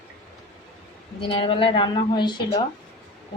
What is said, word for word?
দিনের বেলায় রান্না হয়েছিল,